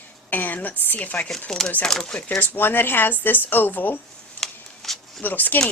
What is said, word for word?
And let's see if I can pull those out real quick. There's one that has this oval, little skinny